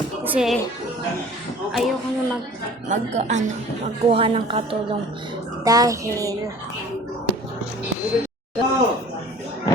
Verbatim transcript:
Kasi ayoko na mag, mag ano, magkuha ng katulong dahil